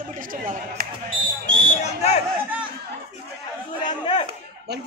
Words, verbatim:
test